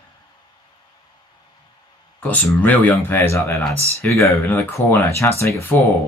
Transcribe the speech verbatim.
Got some real young players out there, lads. Here we go, another corner, chance to make it four.